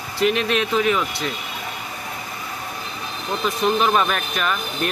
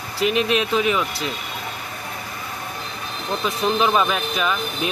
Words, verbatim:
চিনি দিয়ে তৈরি হচ্ছে। কত সুন্দরভাবে একটা